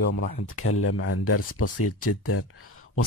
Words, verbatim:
اليوم راح نتكلم عن درس بسيط جدا